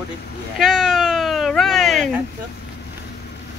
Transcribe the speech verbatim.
Go, run!